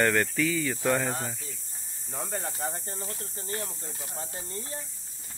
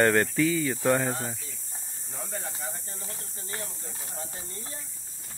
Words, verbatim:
de Betillo, todas esas. Sí. No, hombre, la casa que nosotros teníamos, que mi papá tenía,